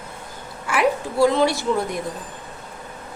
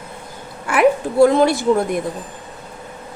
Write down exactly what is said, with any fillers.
আর একটু গোলমরিচ গুঁড়ো দিয়ে দেবো।